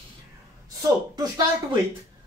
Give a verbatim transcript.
So to start with,